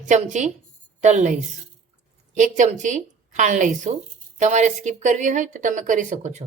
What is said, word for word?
ચમચી તલ લઈશું, એક ચમચી ખાંડ લઈશું. તમારે સ્કીપ કરવી હોય તો તમે કરી શકો છો.